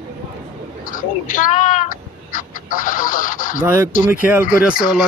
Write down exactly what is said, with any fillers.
যাই হোক তুমি খেয়াল করে চলো।